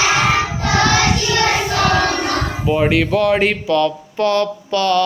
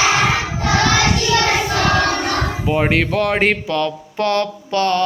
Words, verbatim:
Body, body, pop, pop, pop.